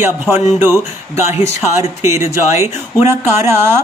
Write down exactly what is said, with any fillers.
ভণ্ড গাহে স্বার্থের জয়। ওরা কারা?